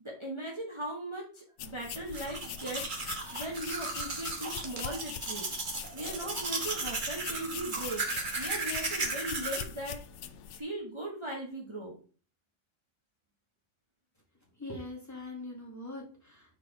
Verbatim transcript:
The imagine how much better life gets when you appreciate these small victories. We are not going to happen till we grow. We are here to build lives that feel good while we grow. Yes, and you know what?